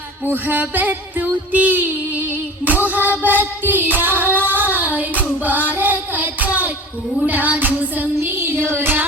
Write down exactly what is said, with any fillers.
മുഹബത്തുതി മുഹബത്തിയായി മുബാരകത്തായി കൂടാൻ മുസമ്മിലൊരാ